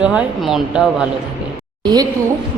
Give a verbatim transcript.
হয়, মনটাও ভালো থাকে। যেহেতু